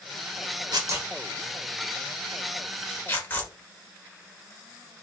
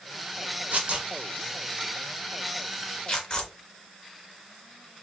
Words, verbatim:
(no speech)